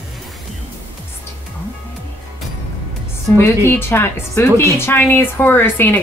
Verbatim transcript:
Spooky, Chi spooky, spooky Chinese horror scene.